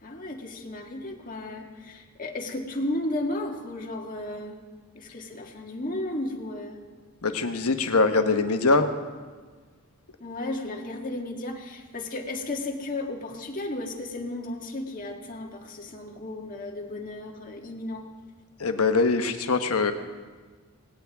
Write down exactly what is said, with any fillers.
Ah ouais, qu'est-ce qui m'est arrivé, quoi? Est-ce que tout le monde est mort? Ou genre, euh, est-ce que c'est la fin du monde? Ou, euh, Bah, tu me disais, tu vas regarder les médias. Ouais, je voulais regarder les médias. Parce que est-ce que c'est que au Portugal ou est-ce que c'est le monde entier qui est atteint par ce syndrome euh, de bonheur euh, imminent? Et ben là, effectivement, tu,